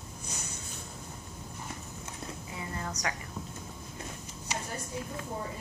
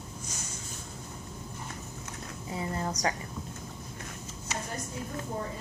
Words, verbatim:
And then I'll start. As I stated before,